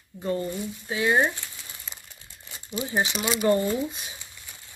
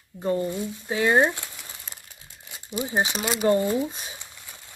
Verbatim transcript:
gold there. Ooh, here's some more golds.